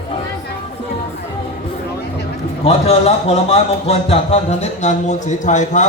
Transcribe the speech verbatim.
ขอเชิญรับผลไม้มงคลจากท่านธนิต นันท์มูลศรีชัยครับ